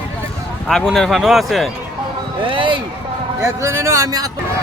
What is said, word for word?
আগুনের ফানও আছে এই একজনের আমি